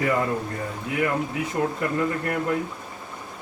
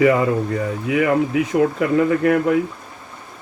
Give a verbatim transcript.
तैयार हो गया है। ये हम डिश आउट करने लगे हैं भाई।